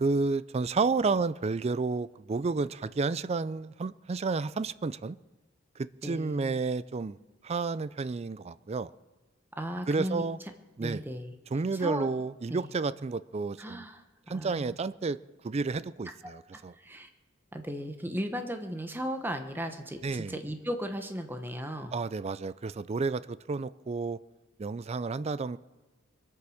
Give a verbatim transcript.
그 전 샤워랑은 별개로 그 목욕은 자기 한 시간 삼 한 시간에 한 삼십 분 전 네. 그쯤에 좀 하는 편인 것 같고요. 아 그럼 그래서 자 네 네네. 샤워 종류별로 네. 입욕제 같은 것도 지금 찬장에 아. 잔뜩 구비를 해 두고 있어요. 그래서 아 네. 그 일반적인 그냥 샤워가 아니라 진짜 진짜 네. 입욕을 하시는 거네요. 아 네 맞아요. 그래서 노래 같은 거 틀어 놓고 명상을 한다든